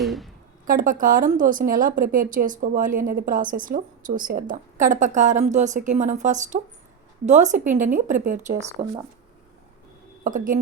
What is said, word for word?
కడప కారం దోశని ఎలా ప్రిపేర్ చేసుకోవాలి అనేది ప్రాసెస్లో చూసేద్దాం. కడప కారం దోశకి మనం ఫస్ట్ దోశ పిండిని ప్రిపేర్ చేసుకుందాం. ఒక గిన్నె